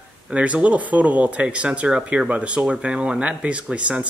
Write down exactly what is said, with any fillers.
And there's a little photovoltaic sensor up here by the solar panel, and that basically senses